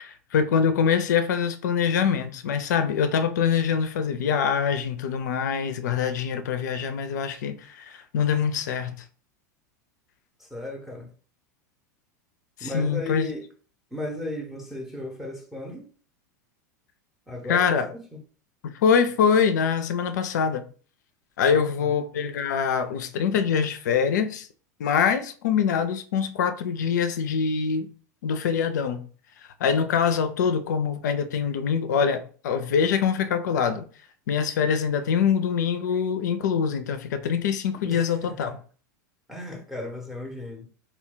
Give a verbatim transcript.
Foi quando eu comecei a fazer os planejamentos, mas sabe, eu estava planejando fazer viagem, tudo mais, guardar dinheiro para viajar, mas eu acho que não deu muito certo. Sério, cara? Mas Sim, pois, aí, mas aí você tirou férias quando? Agora, cara, recente? foi, foi na semana passada. Aí eu Ah, vou pegar os trinta dias de férias, mais combinados com os quatro dias de, do feriadão. Aí, no caso, ao todo, como ainda tem um domingo, olha, veja como foi calculado. Minhas férias ainda tem um domingo incluso, então fica trinta e cinco dias ao total. cara, você é um gênio.